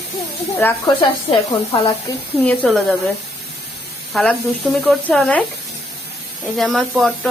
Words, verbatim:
রাক্ষস আসছে এখন, ফালাককে নিয়ে চলে যাবে। ফালাক দুষ্টুমি করছে অনেক। এই যে আমার পট